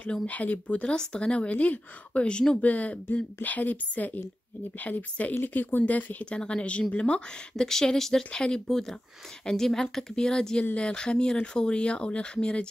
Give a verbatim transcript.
لهم الحليب بودره، استغناو عليه وعجنوا بالحليب السائل، يعني بالحليب السائل اللي كيكون دافي، حيت انا غنعجن بالماء. داكشي علاش درت الحليب بودره. عندي معلقه كبيره ديال الخميره الفوريه او الخميره